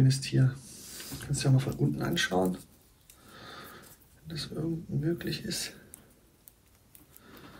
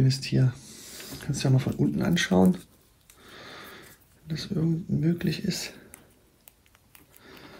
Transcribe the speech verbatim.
Ist hier, kannst du ja mal von unten anschauen, wenn das irgendwie möglich ist.